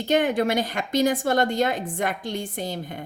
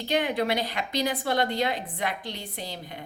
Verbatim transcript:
ठीक है, जो मैंने हैप्पीनेस वाला दिया एग्जैक्टली सेम है।